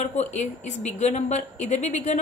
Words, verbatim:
को इस bigger number, इधर भी बिगर